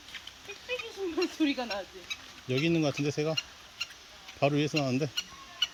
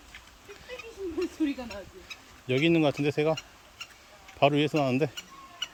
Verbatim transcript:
빽빽이 숨는 소리가 나지. 여기 있는 것 같은데 새가 바로 위에서 나는데.